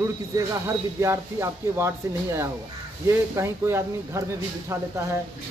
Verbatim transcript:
जरूर कीजिएगा। हर विद्यार्थी आपके वार्ड से नहीं आया होगा, ये कहीं कोई आदमी घर में भी बिठा लेता है,